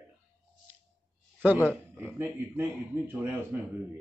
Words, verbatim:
Sir इतने इतने इतनी चोरियां उसमें हुई।